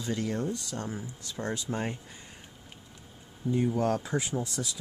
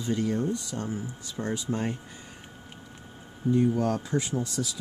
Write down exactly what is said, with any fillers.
videos um, as far as my new uh, personal system.